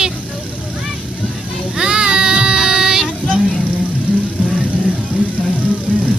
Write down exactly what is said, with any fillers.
Hai.